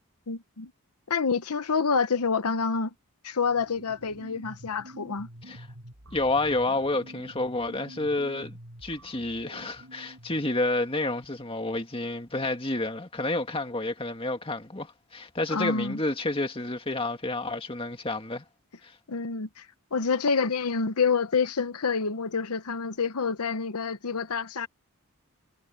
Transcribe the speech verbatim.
嗯，那你听说过就是我刚刚说的这个北京遇上西雅图吗？有啊有啊，我有听说过，但是具体具体的内容是什么，我已经不太记得了，可能有看过，也可能没有看过，但是这个名啊，字确确实实非常非常耳熟能详的。嗯，我觉得这个电影给我最深刻的一幕就是他们最后在那个帝国大厦